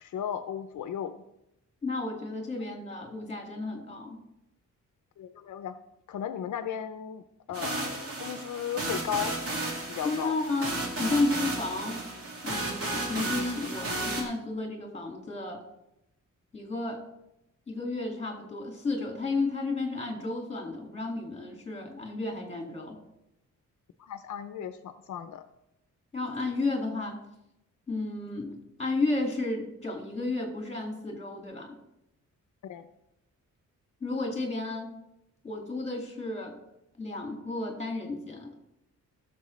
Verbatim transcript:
十二欧左右。那我觉得这边的物价真的很高。对，那没有想，可能你们那边呃工资会高，比较高。呢，你像租房，嗯，平均我我现在租的这个房子，一个一个月差不多四周，它因为它这边是按周算的，我不知道你们是按月还是按周。还是按月算算的。要按月的话，嗯，按月是整一个月，不是按四周，对吧？对。如果这边我租的是两个单人间，